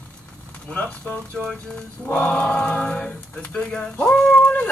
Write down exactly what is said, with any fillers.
When up spoke George's wife, as big as